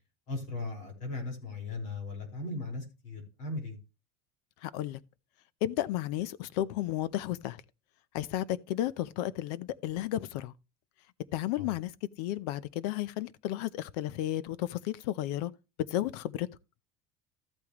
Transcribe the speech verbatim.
أسرع، أتابع ناس معيّنة والّا أتعامل مع ناس كتير، أعمل إيه؟ هاقول لك، ابدأ مع ناس أسلوبهم واضح وسهل، هيساعدك كده تلتقط اللجد اللهجة بسرعة. التعامل مع آه. ناس كتير بعد كده هيخليك تلاحظ اختلافات وتفاصيل صغيرة بتزود خبرتك.